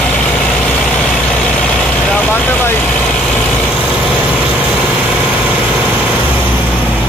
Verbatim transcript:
क्या बात है भाई।